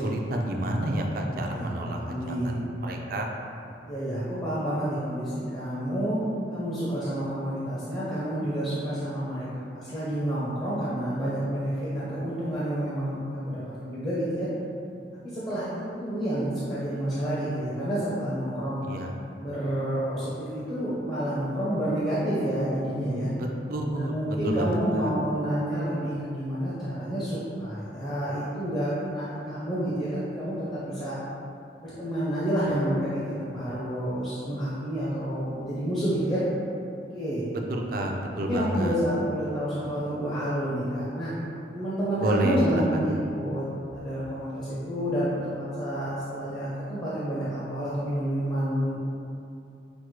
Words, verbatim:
kesulitan gimana ya Kak cara menolak ajakan mereka? Ya ya, aku paham banget nih kondisi kamu. Kamu suka sama komunitasnya, kamu juga suka sama mereka. Pas lagi nongkrong karena banyak benefit dan keuntungan yang memang kamu dapatkan juga gitu ya. Tapi setelah itu yang suka jadi masalah gitu ya. Karena setelah nongkrong Iya, berpositif itu malah nongkrong bernegatif ya jadinya ya. Nah, betul, mungkin betul kamu banget Kak. mau nanya lebih ke gimana caranya supaya itu nggak kena ke kamu gitu ya kan, kamu tetap bisa berteman aja lah dengan mereka gitu, tanpa harus menghakimi atau jadi musuh gitu ya. Oke, Betul Kak, betul mungkin aku boleh banget. sa boleh tahu satu atau dua hal dulu nih, Kak. Nah, teman-teman kamu Boleh saat silakan. ikut dalam komunitas itu dan tepat saat setelahnya ke tempat yang banyak alkohol atau minum minuman